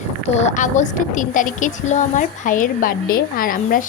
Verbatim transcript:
তো আগস্টের তিন তারিখে ছিল আমার ভাইয়ের বার্থডে, আর আমরা